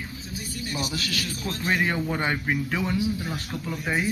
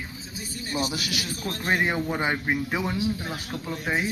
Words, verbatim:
Well, this is a quick video of what I've been doing the last couple of days.